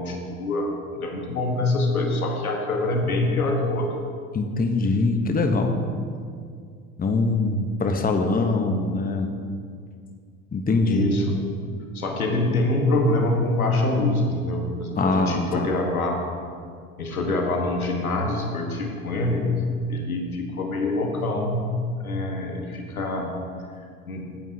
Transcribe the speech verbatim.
continua, é muito bom nessas coisas, só que a câmera é bem pior que o outro. Entendi, que legal. Não para salão, né? Entendi. Isso. Só que ele tem um problema com baixa luz, entendeu? Por exemplo, a gente Ah, foi tá. gravar, a gente foi gravar num ginásio esportivo com ele, ele ficou meio loucão. É, ele fica.